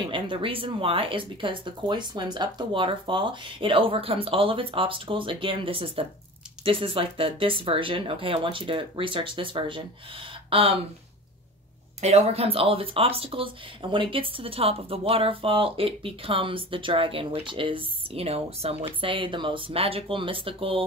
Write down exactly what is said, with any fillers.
And the reason why is because the koi swims up the waterfall. It overcomes all of its obstacles. Again, this is the, this is like the, this version. Okay. I want you to research this version. Um, It overcomes all of its obstacles, and when it gets to the top of the waterfall, it becomes the dragon, which is, you know, some would say the most magical, mystical,